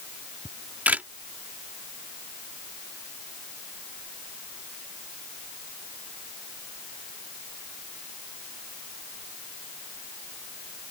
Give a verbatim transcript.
(no speech)